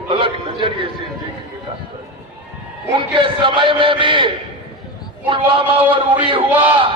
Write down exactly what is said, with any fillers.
अलग नजरिए से देखने का। उनके समय में भी पुलवामा और उरी हुआ।